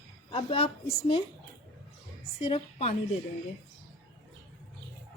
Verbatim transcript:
अब आप इसमें सिर्फ पानी दे देंगे।